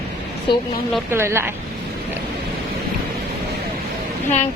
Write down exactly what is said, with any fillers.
ซุกเนาะรถก็เลยหลายห้าง